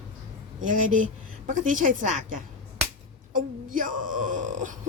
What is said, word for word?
ยังไงดีปกติใช้สากจ้ะเอาเยอะ